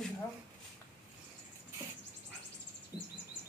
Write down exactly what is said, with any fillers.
Shut up.